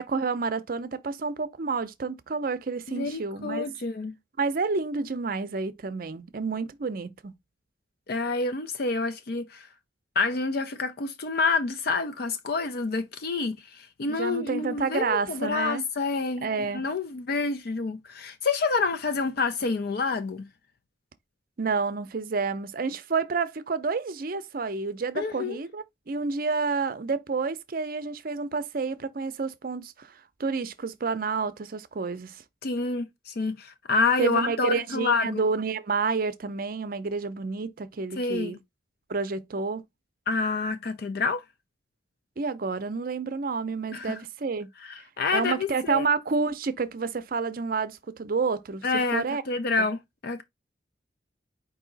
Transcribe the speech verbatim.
correu a maratona, até passou um pouco mal de tanto calor que ele sentiu, mas, Misericórdia. mas é lindo demais aí também. É muito bonito. Ah, eu não sei, eu acho que a gente já fica acostumado, sabe, com as coisas daqui e não, Já não tem não tanta vê muita graça, né? graça, é, É. não vejo. Vocês chegaram a fazer um passeio no lago? Não, não fizemos. A gente foi para, ficou dois dias só aí, o dia da corrida e um dia depois que aí a gente fez um passeio para conhecer os pontos turísticos, Planalto, essas coisas. Sim, sim. Ah, eu Teve uma adoro ir pro igrejinha lago. do Niemeyer também, uma igreja bonita, aquele que Sei. projetou. A catedral? E agora, eu não lembro o nome, mas deve ser. É, É uma que deve tem até ser. uma acústica que você fala de um lado e escuta do outro. Se É, a for, é. catedral. É,